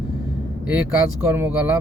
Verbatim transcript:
এই কাজকর্মকলাপ